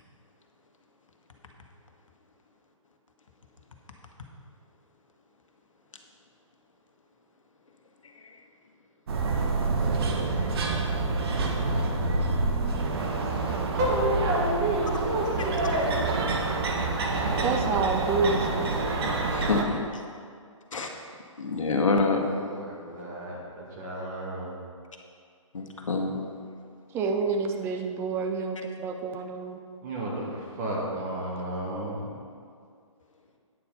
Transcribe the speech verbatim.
Yeah, what up? What y'all on? Cool. Can't win this bitch bored. You know what the fuck going on. You know what the fuck going on?